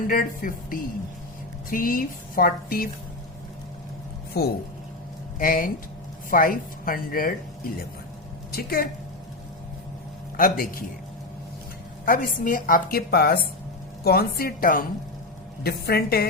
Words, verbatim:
one fifty, three forty-four and five eleven. ठीक है, अब देखिए, अब इसमें आपके पास कौन सी टर्म डिफरेंट है